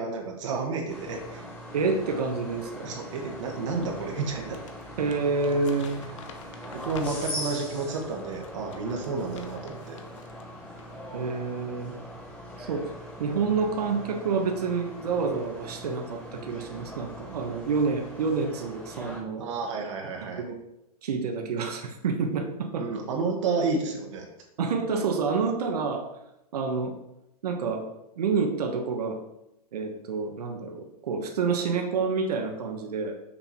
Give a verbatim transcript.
なんかざわめいててね、えって感じですか。そう、え、な、なんだこれみたいな。へー。僕も全く同じ気持ちだったんで、ああ、みんなそうなんだなと思って。へー。そうか。日本の観客は別にざわざわしてなかった気がします。なんか、あの、ヨネ、ヨネツさんのああ、はいはいはいはい。聞いてた気がする、みんな。うん、あの歌いいですよね。あの歌、そうそう、あの歌が、あの、なんか、見に行ったとこが、えっと、なんだろう、こう、普通のシネコンみたいな感じで、